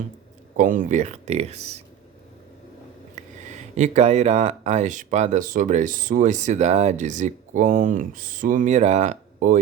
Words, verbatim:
converter-se. E cairá a espada sobre as suas cidades e consumirá